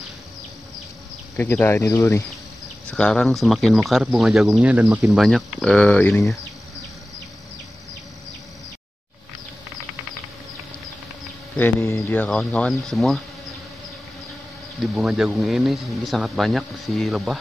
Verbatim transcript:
Oke, kita ini dulu nih. Sekarang semakin mekar bunga jagungnya dan makin banyak uh, ininya. Oke, ini dia kawan-kawan semua. Di bunga jagung ini, ini sangat banyak si lebah.